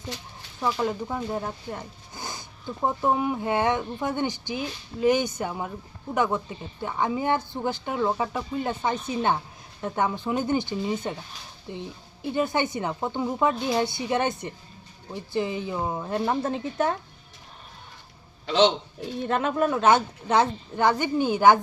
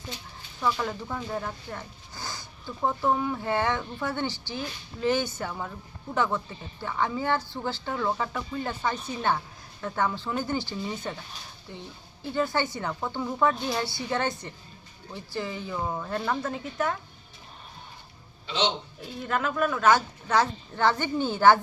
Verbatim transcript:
সকালে দোকান যায় রাত্রে আয়। তো প্রথম হ্যাঁ রূপা জিনিসটি লইছে আমার কুটা করতে করতে আমি আর সুগাসটার লকারটা খুললে চাইছি না, যাতে আমার সোনের জিনিসটি নিয়েছে গা। তো এটার চাইছি না, প্রথম রূপার দিয়ে হ্যাঁ শিকারাইছে ওই যে হ্যাঁ নাম জানি কিতা এই রান্না ফুলানো রাজ রাজ রাজীব নি রাজ